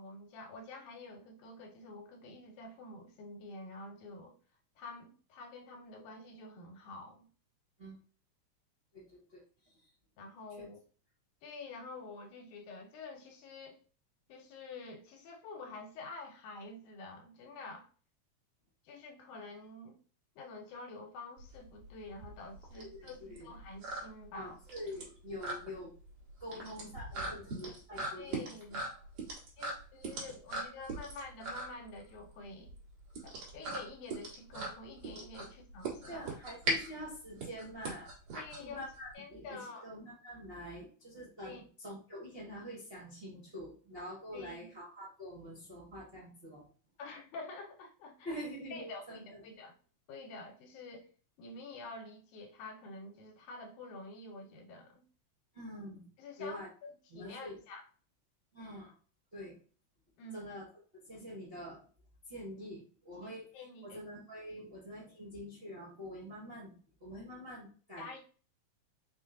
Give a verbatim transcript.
我们家我家还有一个哥哥，就是我哥哥一直在父母身边，然后就他他跟他们的关系就很好。嗯，对对对，然后对，然后我就觉得这种其实就是其实父母还是爱孩子的，真的就是可能那种交流方式不对，然后导致各自都寒心吧。有有沟通上的问题。对，其实我觉得慢慢的、慢慢的就会，就一点一点的去沟通，一点一点去尝试。对，还是需要时间嘛。对，要时间的。都慢慢来，就是等总有一天他会想清楚，然后过来好好跟我们说话这样子咯。会的，会的，会的，会的，就是你们也要理解他，可能就是他的不容易，我觉得。嗯，就是相互体谅一下。嗯，对，真的，谢谢你的建议，我会，我真的会，我真的听进去，然后我会慢慢，我们会慢慢改。